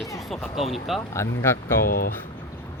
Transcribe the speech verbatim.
숙소 가까우니까 안 가까워.